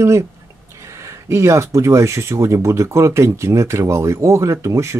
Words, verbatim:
І я сподіваюся, що сьогодні буде коротенький, нетривалий огляд, тому що